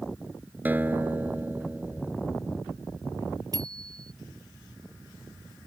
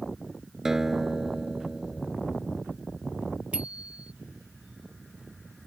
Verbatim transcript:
(no speech)